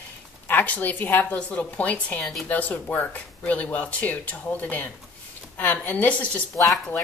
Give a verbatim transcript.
Actually, if you have those little points handy, those would work really well too to hold it in. Um, and this is just black electric.